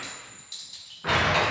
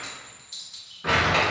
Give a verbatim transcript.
(no speech)